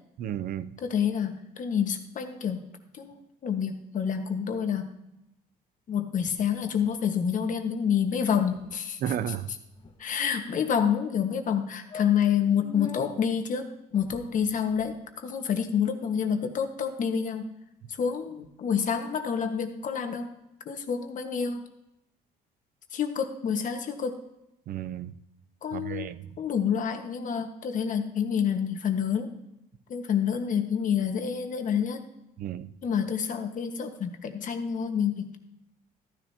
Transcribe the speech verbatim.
Ừm, ừm. Tôi thấy là tôi nhìn xung quanh kiểu những đồng nghiệp ở làm cùng tôi là một buổi sáng là chúng nó phải rủ nhau đen bánh mì mấy vòng, mấy vòng cũng kiểu mấy vòng, thằng này một một tốp đi trước, một tốp đi sau đấy, không không phải đi cùng một lúc đâu nhưng mà cứ tốp tốp đi với nhau xuống buổi sáng bắt đầu làm việc có làm đâu, cứ xuống bánh mì thôi. Siêu cực, buổi sáng siêu cực. Ừm. cũng Thôi. cũng đủ loại nhưng mà tôi thấy là bánh mì là phần lớn, cái phần lớn về bánh mì là dễ dễ bán nhất, Ừm. nhưng mà tôi sợ cái sợ phần cạnh tranh thôi, mình phải